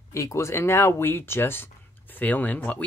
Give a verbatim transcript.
equals, and now we just fill in what we